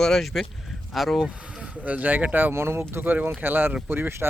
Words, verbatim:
আসবে, আরও জায়গাটা মনোমুগ্ধকর এবং খেলার পরিবেশটা